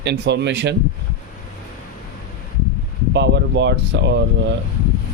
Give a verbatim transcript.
information, power watts or uh,